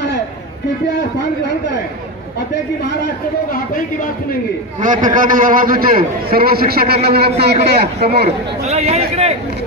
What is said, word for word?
कृपया स्थान ग्रहण करें। अध्यक्ष जी महाराष्ट्र लोग आपही की बात सुनेंगे। या ठिकाणी या बाजूचे सर्व शिक्षकांना विनंती, इकडे समोर